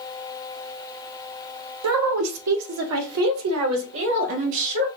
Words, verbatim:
John always speaks as if I fancied I was ill, and I'm sure